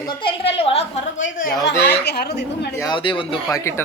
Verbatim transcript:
ಯಾವುದೇ ಒಂದು ಪಾಕೆಟ್